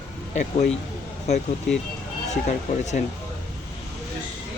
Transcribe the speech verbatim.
একই ক্ষয়ক্ষতির শিকার করেছেন।